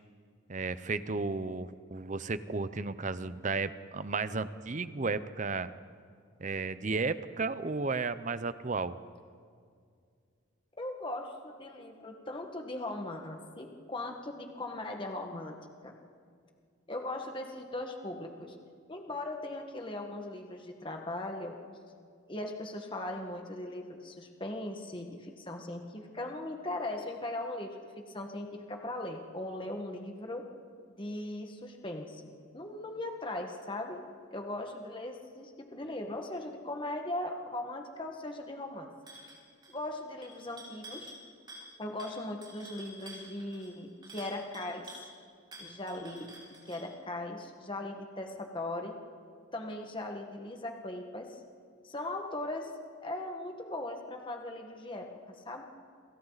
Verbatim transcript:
É, feito o- você curte, no caso da época mais antigo, época é, de época, ou é a mais atual? Eu gosto de livro tanto de romance quanto de comédia romântica. Eu gosto desses dois públicos. Embora eu tenha que ler alguns livros de trabalho e as pessoas falarem muito de livro de suspense, de ficção científica, eu não me interesso em pegar um livro de ficção científica para ler, ou ler um livro de suspense. Não, não me atrai, sabe? Eu gosto de ler esse tipo de livro, ou seja, de comédia romântica, ou seja, de romance. Gosto de livros antigos. Eu gosto muito dos livros de Kiera Cass, já li de Kiera Cass, já li de Tessa Dore, também já li de Lisa Kleypas. São autoras é, muito boas para fazer livros de época, sabe?